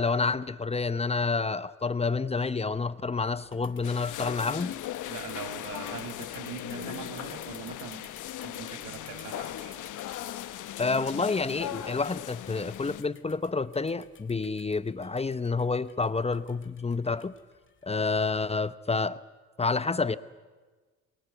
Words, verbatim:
لو انا عندي الحريه ان انا اختار ما بين زمايلي او ان انا اختار مع ناس غرب ان انا اشتغل معاهم. لا لو هل انت تحب يجي من جامعه حضرتك ولا مثلا ممكن فكره تعملها آه والله يعني ايه الواحد في كل بين كل فتره والتانيه بي بيبقى عايز ان هو يطلع بره الكومفورت زون بتاعته. آه ف فعلى حسب يعني